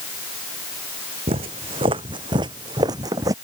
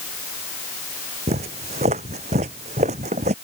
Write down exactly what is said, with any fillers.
(no speech)